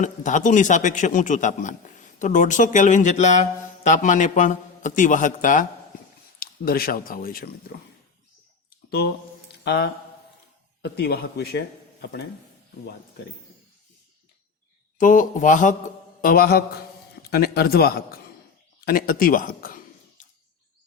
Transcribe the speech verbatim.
ધાતુની સાપેક્ષે ઊંચું તાપમાન, તો દોઢસો કેલ્વિન જેટલા તાપમાને પણ અતિવાહકતા દર્શાવતા હોય છે મિત્રો. તો આ અતિવાહક વિશે આપણે વાત કરી. તો વાહક, અવાહક અને અર્ધવાહક અને અતિવાહક